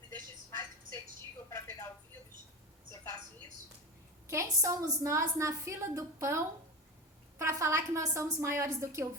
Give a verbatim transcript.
me deixa mais suscetível para pegar o vírus se eu faço isso? Quem somos nós na fila do pão para falar que nós somos maiores do que o